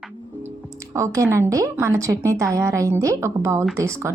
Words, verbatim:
ఓకేనండి, మన చట్నీ తయారైంది. ఒక బౌల్ తీసుకొని